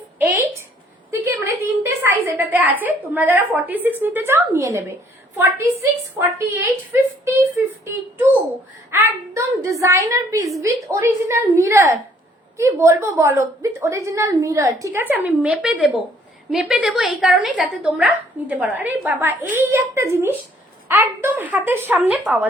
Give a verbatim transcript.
Eight থেকে মানে তিনটে সাইজ এটাতে আছে, তোমরা যারা ফর্টি সিক্স নিতে চাও নিয়ে নেবে। Forty six, forty eight, fifty, fifty two একদম designer piece with original mirror. কি বলবো বলো, উইথ অরিজিনাল মিরর। ঠিক আছে, আমি মেপে দেব, মেপে দেব এই কারণে যাতে তোমরা নিতে পারো। আরে বাবা, এই একটা জিনিস একদম হাতের সামনে পাওয়া